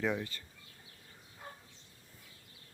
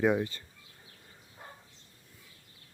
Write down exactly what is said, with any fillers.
перевіряють.